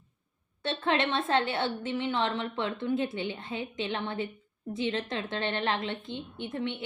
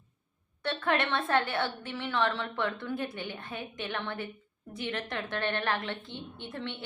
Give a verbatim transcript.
तर खडे मसाले अगदी मी नॉर्मल परतून घेतलेले आहेत. तेलामध्ये जिरं तडतडायला लागलं की इथं मी